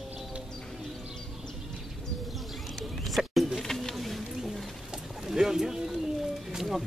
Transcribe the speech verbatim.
Leon hier?